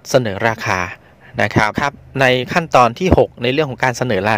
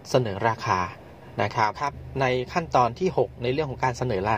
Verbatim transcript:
เสนอราคานะครับครับในขั้นตอนที่หกในเรื่องของการเสนอรา